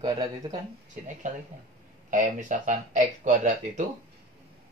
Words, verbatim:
Kuadrat itu kan sin X kali kan. Kayak misalkan X kuadrat itu